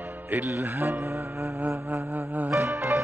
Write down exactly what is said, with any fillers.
الهنا